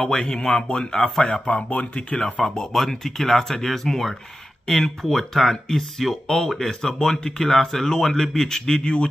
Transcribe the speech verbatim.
where him want burn a fire upon Bounty Killer for, but Bounty Killer said there's more important issue out there. So Bounty Killer said, lonely bitch, did you